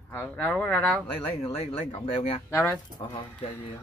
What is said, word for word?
Ờ, đâu có ra đâu. Lấy lấy lấy lấy cộng đều nha. Đâu đây? Thôi thôi chơi gì.